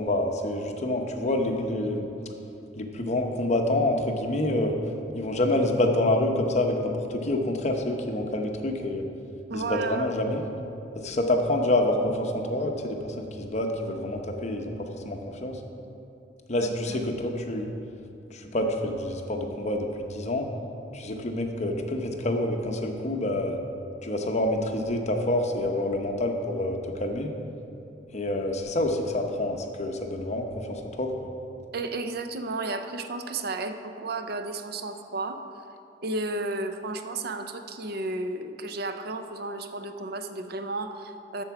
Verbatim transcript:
Bah, c'est justement, tu vois, les, les, les plus grands combattants, entre guillemets, euh, ils vont jamais aller se battre dans la rue comme ça avec n'importe qui. Au contraire, c'est eux qui vont calmer le truc et ils se battent Voilà. vraiment jamais. Parce que ça t'apprend déjà à avoir confiance en toi. Tu sais, les personnes qui se battent, qui veulent vraiment taper, ils n'ont pas forcément confiance. Là, si tu sais que toi, tu, tu, sais pas, tu fais des sports de combat depuis dix ans, tu sais que le mec, euh, tu peux le mettre K O avec un seul coup, bah, tu vas savoir maîtriser ta force et avoir le mental pour euh, te calmer. Et euh, c'est ça aussi que ça apprend, c'est que ça donne vraiment confiance en toi, quoi. Et- Exactement. Et après, je pense que ça aide beaucoup à garder son sang-froid. Et euh, franchement, c'est un truc qui, euh, que j'ai appris en faisant le sport de combat, c'est de vraiment euh,